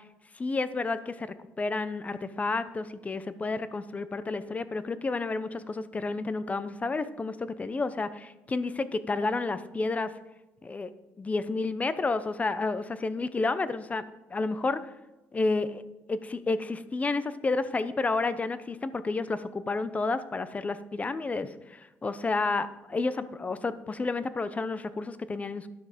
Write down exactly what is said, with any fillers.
Sí, es verdad que se recuperan artefactos y que se puede reconstruir parte de la historia, pero creo que van a haber muchas cosas que realmente nunca vamos a saber. Es como esto que te digo, o sea, ¿quién dice que cargaron las piedras eh, diez mil metros, o sea, o sea cien mil kilómetros? O sea, a lo mejor eh, ex- existían esas piedras ahí, pero ahora ya no existen porque ellos las ocuparon todas para hacer las pirámides. O sea, ellos, o sea, posiblemente aprovecharon los recursos que tenían en su